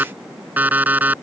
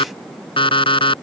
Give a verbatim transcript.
(no speech)